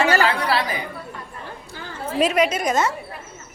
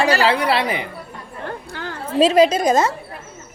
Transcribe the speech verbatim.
మీరు పెట్టారు కదా.